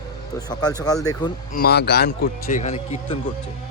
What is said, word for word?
তো সকাল সকাল দেখুন মা গান করছে, এখানে কীর্তন করছে।